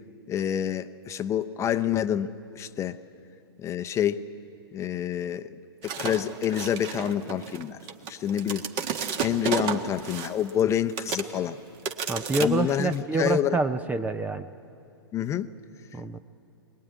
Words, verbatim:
Eee, işte bu Iron Maiden işte e, şey e, Elizabeth'i anlatan filmler. İşte ne bileyim Henry'i anlatan filmler. O Boleyn kızı falan. Ha, biyografik tarzı şeyler yani. Hı hı.